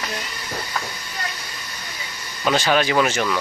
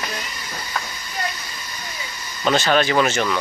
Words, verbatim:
মানে সারা জীবনের জন্য।